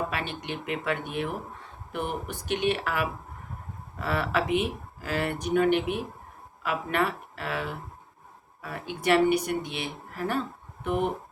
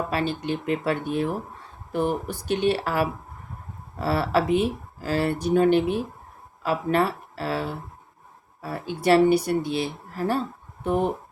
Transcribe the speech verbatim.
पाने के लिए पेपर दिए हो, तो उसके लिए आप अभी जिन्होंने भी अपना एग्जामिनेशन दिए है ना, तो